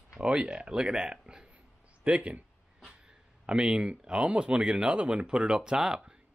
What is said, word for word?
Oh yeah, look at that. Sticking. I mean, I almost want to get another one and put it up top.